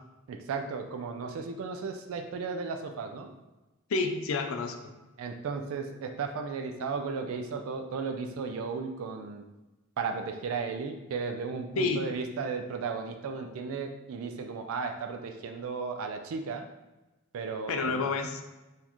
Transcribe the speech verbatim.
Exacto, como no sé si conoces la historia de las sofás, ¿no? Sí, sí la conozco. Entonces está familiarizado con lo que hizo, todo, todo lo que hizo Joel con, para proteger a Ellie, que desde un punto de Sí, vista del protagonista uno entiende y dice como, ah, está protegiendo a la chica, pero pero luego ves.